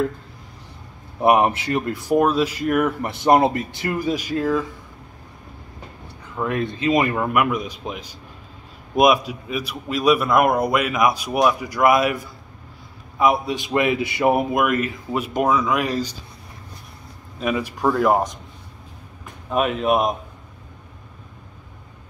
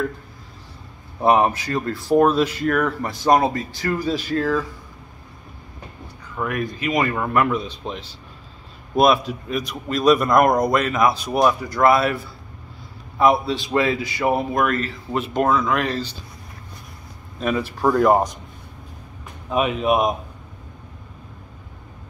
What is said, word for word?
Um, she'll be four this year. My son will be two this year. Crazy. He won't even remember this place. We'll have to, it's, we live an hour away now, so we'll have to drive out this way to show him where he was born and raised. And it's pretty awesome. I, uh,